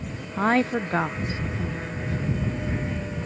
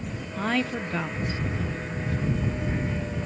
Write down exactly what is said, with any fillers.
I forgot.